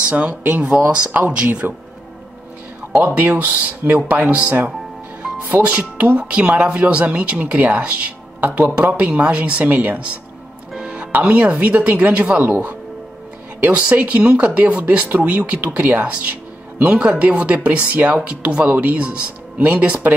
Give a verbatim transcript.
oração em voz audível. Ó Deus, meu Pai no céu, foste Tu que maravilhosamente me criaste, a Tua própria imagem e semelhança. A minha vida tem grande valor. Eu sei que nunca devo destruir o que Tu criaste, nunca devo depreciar o que Tu valorizas, nem desprezar